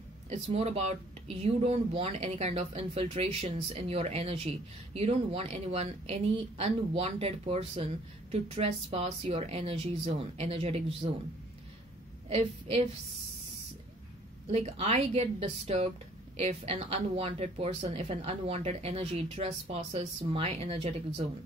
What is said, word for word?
It's more about you don't want any kind of infiltrations in your energy. You don't want anyone, any unwanted person to trespass your energy zone, energetic zone. If, if, like, I get disturbed if an unwanted person, if an unwanted energy trespasses my energetic zone.